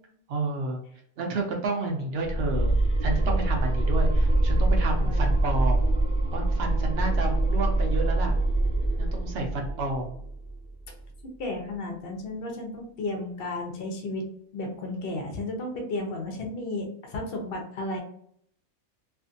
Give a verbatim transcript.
เออแล้วเธอก็ต้องอันนี้ด้วยเธอฉันจะต้องไปทำอันนี้ด้วยฉันต้องไปทำฟันปลอมเพราะฟันฉันน่าจะร่วงไปเยอะแล้วล่ะฉันต้องใส่ฟันปลอมฉันแก่ขนาดนั้นฉันว่าฉันต้องเตรียมการใช้ชีวิตแบบคนแก่ฉันจะต้องไปเตรียมก่อนว่าฉันมีทรัพย์สมบัติอะไร